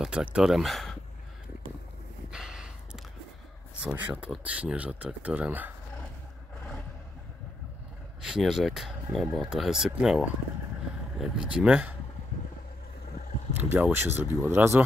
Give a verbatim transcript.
Za traktorem sąsiad odśnieża traktorem śnieżek, no bo trochę sypnęło, jak widzimy. Biało się zrobiło od razu.